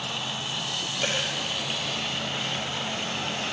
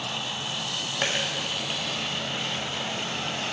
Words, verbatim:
(no speech)